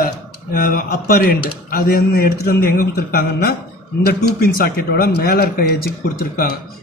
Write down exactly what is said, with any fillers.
Appar end அது வந்து எடுத்துகிட்டு வந்து எங்கே கொடுத்துருக்காங்கன்னா இந்த டூ பின் சாக்கெட்டோட மேலே இருக்க எஜ்ஜுக்கு கொடுத்துருக்காங்க.